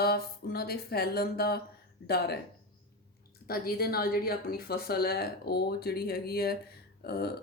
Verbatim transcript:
ਉਹਨਾਂ ਦੇ ਫੈਲਣ ਦਾ ਡਰ ਹੈ, ਤਾਂ ਜਿਹਦੇ ਨਾਲ ਜਿਹੜੀ ਆਪਣੀ ਫਸਲ ਹੈ ਉਹ ਜਿਹੜੀ ਹੈਗੀ ਹੈ